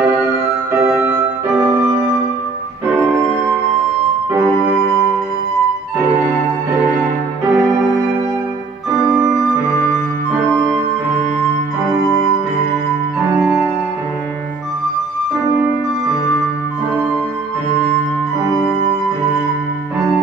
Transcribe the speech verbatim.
(no speech)